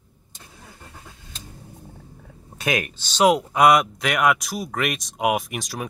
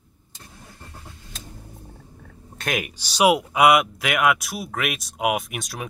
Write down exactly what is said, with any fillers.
Okay, so uh, there are two grades of instrument